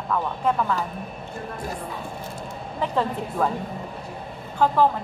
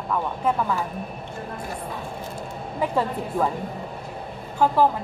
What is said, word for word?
เราอะแค่ประมาณไม่เกินสิบหยวนข้าวต้ม